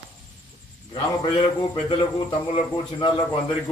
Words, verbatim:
గ్రామ ప్రజలకు, పెద్దలకు, తమ్ముళ్లకు, చిన్నారులకు అందరికీ